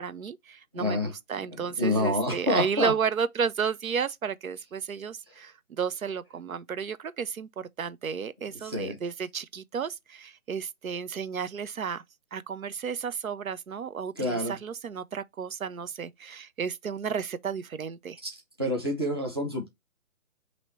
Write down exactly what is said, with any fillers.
para mí, no me Ah, gusta. Entonces, no. este, ahí lo guardo otros dos días para que después ellos dos se lo coman. Pero yo creo que es importante, ¿eh? Eso de Sí. desde chiquitos, este, enseñarles a a comerse esas sobras, ¿no? O a Claro. utilizarlos en otra cosa, no sé, este, una receta diferente. Pero sí tienes razón, su